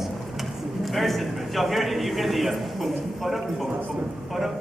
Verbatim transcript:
Very simple. Y'all hear it? You hear the uh, boom, boom, boom, boom, boom.